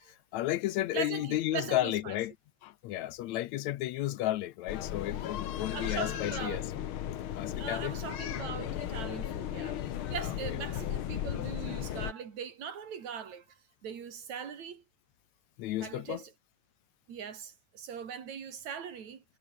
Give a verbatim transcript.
Uh, like you said, uh, they Pleasantly, use pleasantly garlic, right? spicy. Yeah. So, like you said, they use garlic, right? So it won't, won't I'm be as sorry. spicy Uh, as as Uh, I was Italian. talking about Italian food. Yeah. Yes, Ah, uh, okay. Mexican people do use garlic. They not only garlic, they use celery. They use Have you pepper. tasted? Yes. So when they use celery,